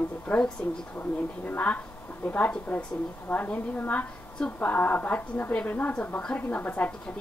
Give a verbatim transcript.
이제 프로젝션 지도가 멘피베마 बेबाटी प्रयोग से लिखवा ने भी में सुपा बाटी न प्रेबल ना जब बखर की न बचाती खाती